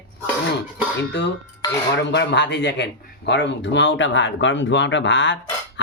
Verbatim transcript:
হুম কিন্তু এই গরম গরম ভাতই দেখেন, গরম ধোঁয়া ওঠা ভাত, গরম ধোঁয়া ওঠা ভাত